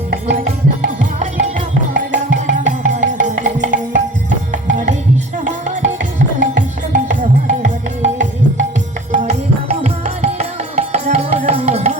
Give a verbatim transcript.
Hare Rama, Hare Rama, Rama Rama, Hare